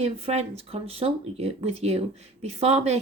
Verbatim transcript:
and friends consult you with you before making